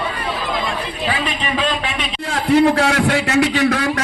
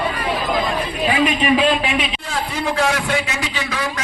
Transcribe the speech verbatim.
கண்டிக்கின்றோம் கண்டிக்க திமுக அரசை கண்டிக்கின்றோம்.